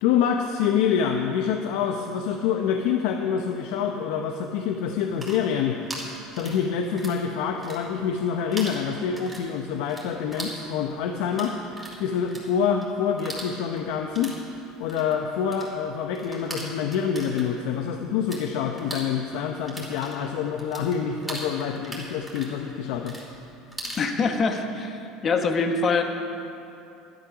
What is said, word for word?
Du Maximilian, wie schaut's aus? Was hast du in der Kindheit immer so geschaut oder was hat dich interessiert an Serien? Das habe ich mich letztens mal gefragt, woran ich mich noch erinnere, dass wir O P und so weiter, Demenz und Alzheimer, ein bisschen vor, vorwirklich schon im Ganzen oder vor, äh, vorwegnehmen, dass ich mein Hirn wieder benutze. Was hast du so geschaut in deinen zweiundzwanzig Jahren, also noch lange nicht mehr so weit weg das Bild, was ich geschaut habe? Ja, ist auf jeden Fall